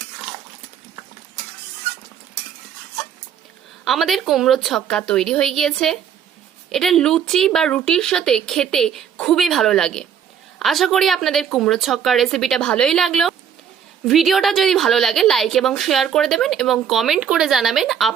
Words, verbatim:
আমাদের কুমড়োর ছক্কা তৈরি হয়ে গিয়েছে। এটা লুচি বা রুটির সাথে খেতে খুবই ভালো লাগে। আশা করি আপনাদের কুমড়োর ছক্কার রেসিপিটা ভালোই লাগলো। ভিডিওটা যদি ভালো লাগে লাইক এবং শেয়ার করে দেবেন এবং কমেন্ট করে জানাবেন